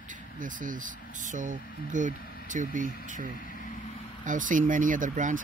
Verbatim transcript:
This is so good to be true. I've seen many other brands